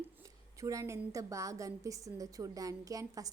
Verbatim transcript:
చూడండి ఎంత బాగా అనిపిస్తుందో చూడడానికి. And first